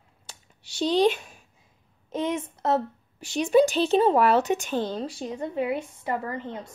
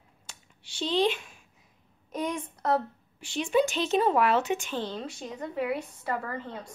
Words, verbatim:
She is a, she's been taking a while to tame. She is a very stubborn hamster.